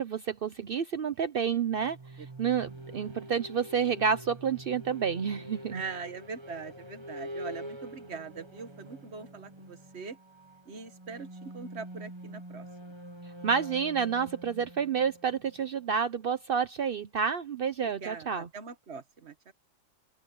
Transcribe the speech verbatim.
pra você conseguir se manter bem, né. Nã é importante você regar a sua plantinha também. Ai, é verdade, é verdade. Olha, muito obrigada, viu. Foi muito bom falar com você e espero te encontrar por aqui na próxima. Imagina, nossa, o prazer foi meu, espero ter te ajudado. Boa sorte aí, tá. Um beijão, tchau, Obrigada, tchau. até uma próxima. Tchau.